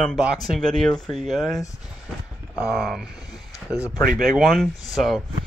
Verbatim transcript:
Unboxing video for you guys. Um, this is a pretty big one, so